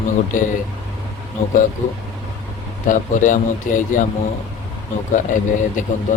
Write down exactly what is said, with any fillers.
ଆମେ ଗୋଟେ ନୌକାକୁ ତାପରେ ଆମ ଠିଆ ହେଇଛି ଆମ ନୌକା ଏବେ ଦେଖନ୍ତୁ।